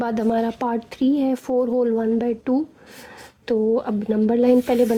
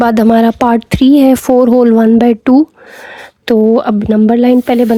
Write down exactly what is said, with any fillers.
बाद हमारा part three है four whole one by two. तो अब नंबर लाइन पहले